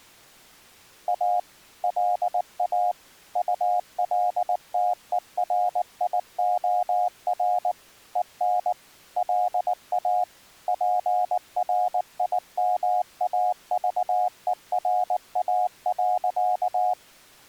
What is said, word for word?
(no speech)